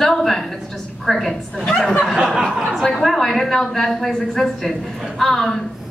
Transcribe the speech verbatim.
So bad, it's just crickets. That's so bad. It's like, wow, I didn't know that place existed. Um,